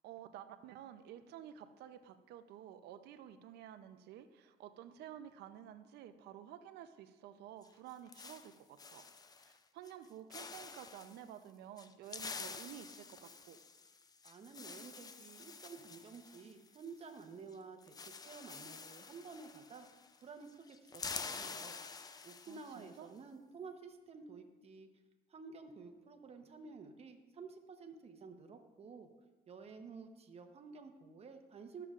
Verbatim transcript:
어, 나라면 일정이 갑자기 바뀌어도 어디로 이동해야 하는지, 어떤 체험이 가능한지 바로 확인할 수 있어서 불안이 줄어들 것 같아. 환경보호 캠페인까지 안내받으면 여행이 더 의미 있을 것 같고. 많은 여행객이 일정 변경 시 현장 안내와 대체 체험 안내를 한 번에 받아 불안 속에 들었다고 해요. 아, 진짜? 오키나와에서는 통합 시스템 도입 뒤 환경 교육 프로그램 참여율이 삼십 퍼센트 이상 늘었고, 여행 후 지역 환경 보호에 관심을